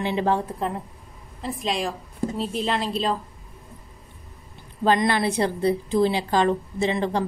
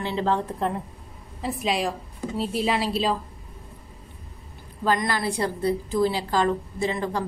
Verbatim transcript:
എൻ്റെ ഭാഗത്തേക്കാണ്. മനസ്സിലായോ? ഇനി ഇതിലാണെങ്കിലോ വണ്ണാണ് ചെറുത്, ടൂവിനേക്കാളും. ഇത് രണ്ടും